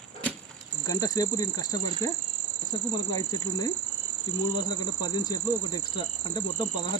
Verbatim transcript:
గంట సేపు నేను కష్టపడితే వరుసకు మనకు ఐదు చెట్లు ఉన్నాయి. ఈ మూడు వరుసల కంటే పదిహేను చెట్లు ఒకటి ఎక్స్ట్రా, అంటే మొత్తం పదహారు